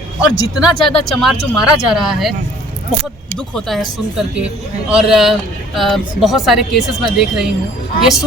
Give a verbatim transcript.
और जितना ज़्यादा चमार जो मारा जा रहा है बहुत दुख होता है सुन करके। और आ, आ, बहुत सारे केसेस मैं देख रही हूँ ये